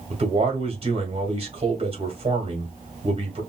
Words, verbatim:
What the water was doing while these coal beds were forming will be